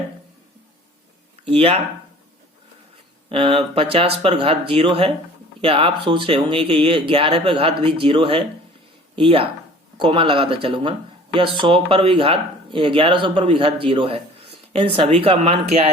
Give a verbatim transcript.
या पचास पर घात जीरो है, या आप सोच रहे होंगे कि ये ग्यारह पर घात भी जीरो है, या कोमा लगाता चलूंगा, या सौ पर भी घात ग्यारह सौ पर भी घात जीरो है। इन सभी का मान क्या है